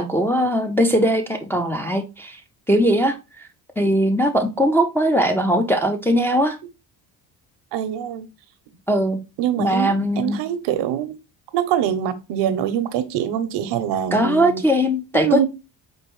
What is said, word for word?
của ờ, bê xê đê ca- còn lại kiểu gì á, thì nó vẫn cuốn hút với lại và hỗ trợ cho nhau á. À, yeah. Ừ, Nhưng mà em mà em thấy kiểu nó có liền mạch về nội dung kể chuyện không chị, hay là có chứ em, tại có ừ.